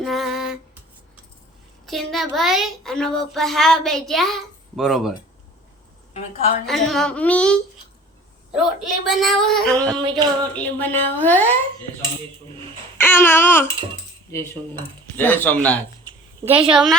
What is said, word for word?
ના ચિંતાભાઈ અને પપ્પા હા બેજા બરોબર અમે ખાવાની અને મમ્મી રોટલી બનાવો મમ્મી જો રોટલી બનાવો આ મામો જય સોમનાથ જય સોમનાથ જય સોમનાથ